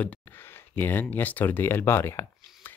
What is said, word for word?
لين yesterday البارحة.